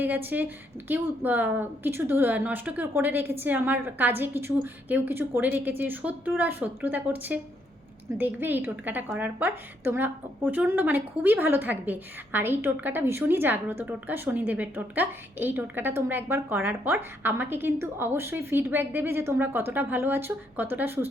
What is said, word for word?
গেছে, কেউ কিছু নষ্ট কেউ করে রেখেছে, আমার কাজে কিছু কেউ কিছু করে রেখেছে, শত্রুরা শত্রুতা করছে। দেখবে এই টোটকাটা করার পর তোমরা প্রচণ্ড মানে খুবই ভালো থাকবে। আর এই টোটকাটা ভীষণই জাগ্রত টোটকা, শনিদেবের টোটকা। এই টোটকাটা তোমরা একবার করার পর আমাকে কিন্তু অবশ্যই ফিডব্যাক দেবে যে তোমরা কতটা ভালো আছো, কতটা সুস্থ